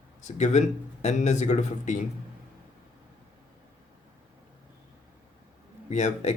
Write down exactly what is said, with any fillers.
So given n is equal to fifteen, we have x